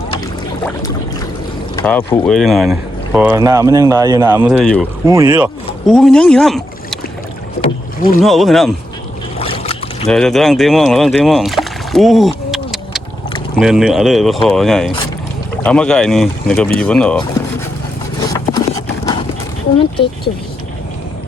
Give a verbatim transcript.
ขาผุไว้ยังไงเนี่ยพอหน้ามันยังได้อยู่หน้ามันจะอยู่อู้นี่หรออู้มันยังอยู่น้ำอู้เนาะว่าไงน้ำเดี๋ยวจะตั้งเตี้ยมองแล้วตั้งเตี้ยมองอู้เนื้อเนื้อเลยปลาคอใหญ่เอามาไก่นี่ในกระบี่มันหรออู้มันติดจุ๋ย